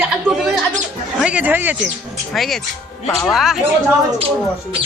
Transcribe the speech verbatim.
হয়ে গেছে হয়ে গেছে হয়ে গেছে বাবা